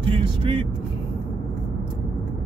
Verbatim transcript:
T Street.